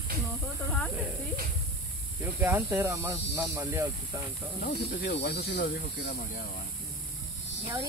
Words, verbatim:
Creo que antes era más, más maleado quizás. No, siempre he sido, eso sí lo dijo que era maleado antes.